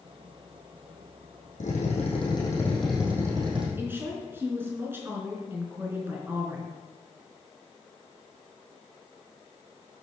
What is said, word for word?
In short, he was much honored and courted by all rank.